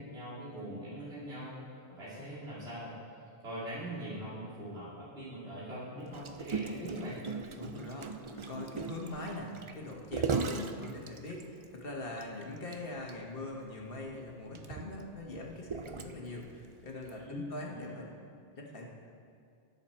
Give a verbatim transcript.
khác nhau, cái nguồn điện nó khác nhau, phải xem làm sao, coi nắng nhiều hông, có phù hợp với pin mặt trời không, đúng hông? Sẽ gây lãng phí á bạn. Đúng rồi đó, coi cái hướng mái nè, cái độ che gió của cái thời tiết. Thực ra là những cái, a, ngày mưa mà nhiều mây hay là mùa ít nắng á, nó giảm cái sự ảnh hưởng rất là nhiều, cho nên là tính toán để mà tránh lãng